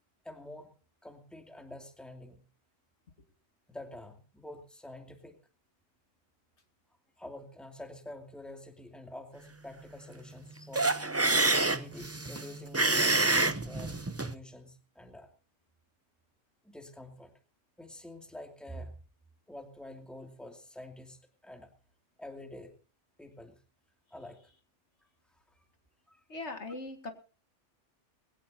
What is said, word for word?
a more complete understanding that uh, both scientific our uh, satisfy our curiosity and offers practical solutions for redu- reducing uh, emissions and uh, discomfort, which seems like a worthwhile goal for scientists and everyday people alike. Yeah, I